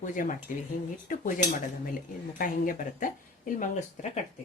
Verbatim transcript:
ಪೂಜೆ ಮಾಡ್ತೀವಿ. ಹಿಂಗಿಟ್ಟು ಪೂಜೆ ಮಾಡೋದು. ಆಮೇಲೆ ಈ ಮುಖ ಹಿಂಗೆ ಬರುತ್ತೆ. ಇಲ್ಲಿ ಮಂಗಳಸೂತ್ರ ಕಟ್ತೀವಿ.